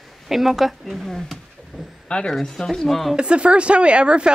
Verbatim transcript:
Hey, Mocha. Mm-hmm. Otter is so small. It's the first time we ever felt